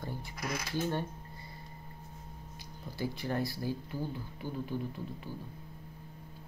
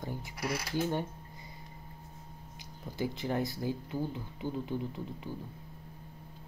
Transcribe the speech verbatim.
frente por aqui, né? Vou ter que tirar isso daí tudo, tudo, tudo, tudo, tudo.